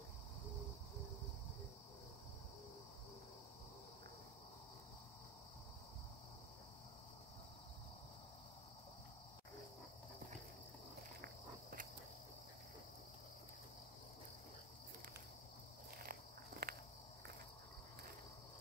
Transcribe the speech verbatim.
(no speech)